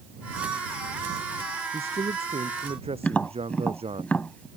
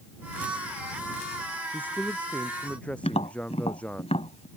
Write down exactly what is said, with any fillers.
He still abstained from addressing Jean Valjean.